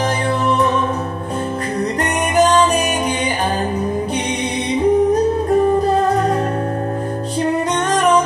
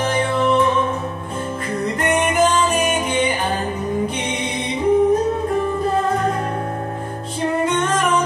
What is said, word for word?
그대가 내게 안기는 거라 힘들어